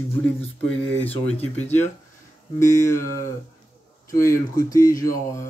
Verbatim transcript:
voulez vous spoiler sur Wikipédia. Mais, euh, tu vois, il y a le côté genre... Euh,